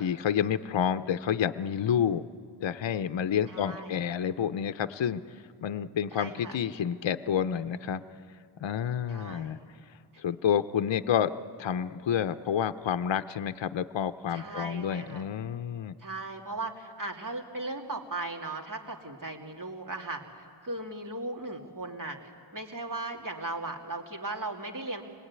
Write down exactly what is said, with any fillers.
ที่เขายังไม่พร้อมแต่เขาอยากมีลูกจะให้มาเลี้ยงตอนแก่อะไรพวกนี้นะครับซึ่งมันเป็นความคิดที่เห็นแก่ตัวหน่อยนะครับอาส่วนตัวคุณเนี่ยก็ทำเพื่อเพราะว่าความรักใช่ไหมครับแล้วก็ความพใช่ร้อมด้วยอืมใช่เพราะว่าอ่าถ้าเป็นเรื่องต่อไปเนาะถ้าตัดสินใจมีลูกอะค่ะคือมีลูกหนึ่งคนน่ะไม่ใช่ว่าอย่างเราอะเราคิดว่าเราไม่ได้เลี้ยง